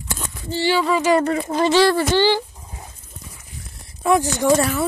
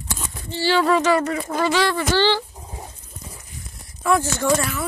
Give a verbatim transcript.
I'll just go down.